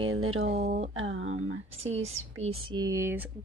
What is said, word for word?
little um, sea species